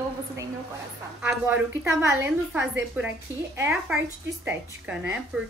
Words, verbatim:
Você tem meu coração. Agora, o que tá valendo fazer por aqui é a parte de estética, né? Porque